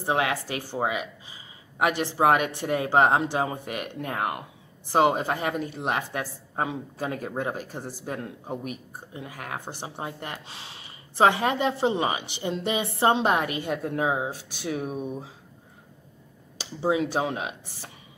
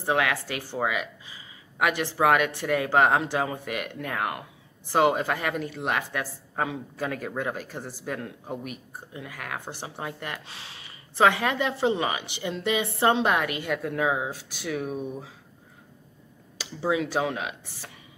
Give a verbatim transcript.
the last day for it. I just brought it today, but I'm done with it now. So if I have any left, that's I'm gonna get rid of it because it's been a week and a half or something like that. So I had that for lunch, and then somebody had the nerve to bring donuts.